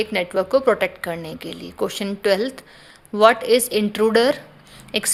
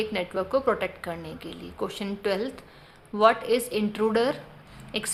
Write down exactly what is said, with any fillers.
एक नेटवर्क को प्रोटेक्ट करने के लिए। Question twelfth, what is intruder?